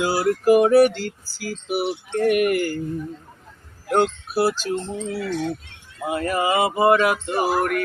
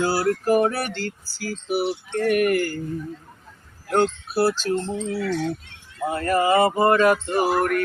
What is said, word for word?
জোর করে দিচ্ছি তোকে লক্ষ চুমু মায়া ভরা তোরি।